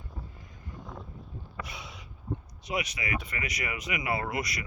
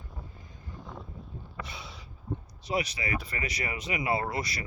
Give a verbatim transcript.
So I stayed to finish it. I was in no rush, you know.